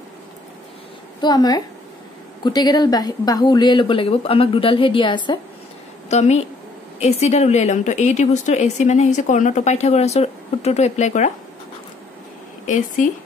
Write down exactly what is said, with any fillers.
তো আমাৰ গুটেকেডাল বাহু উলিয়াই ল'ব লাগিব আমাক দুডালহে দিয়া আছে তো আমি এসি ডাল উলিয়াই লম তো এই ত্ৰিভুজটোৰ এসি মানে হৈছে কৰ্ণ টপাইথাগোৰাছৰ সূত্ৰটো এপ্লাই কৰা এসি